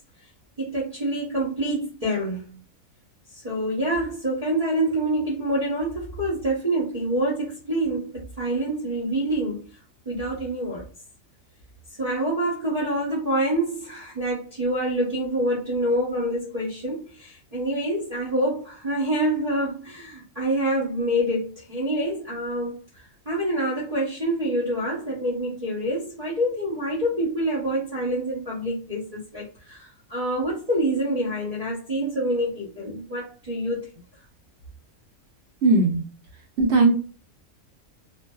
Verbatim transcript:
It actually completes them. So yeah, so can silence communicate more than words? Of course, definitely. Words explain, but silence revealing without any words. So I hope I've covered all the points that you are looking forward to know from this question. Anyways, I hope I have uh, I have made it. Anyways, um, I have another question for you to ask that made me curious. Why do you think why do people avoid silence in public places? Like, uh, what's the reason behind it? I've seen so many people. What do you think? Hmm. Thank